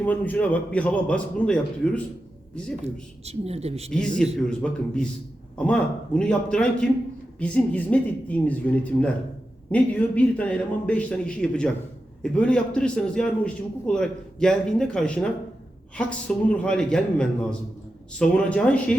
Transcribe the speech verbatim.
Klimanın ucuna bak, bir hava bas, bunu da yaptırıyoruz. Biz yapıyoruz. Kimler demiş? Biz yapıyoruz, bakın biz. Ama bunu yaptıran kim? Bizim hizmet ettiğimiz yönetimler. Ne diyor? Bir tane eleman beş tane işi yapacak. E böyle yaptırırsanız yarın o işçi hukuk olarak geldiğinde karşına hak savunur hale gelmemen lazım. Savunacağın şey